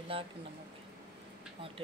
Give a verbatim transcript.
Lahat naman.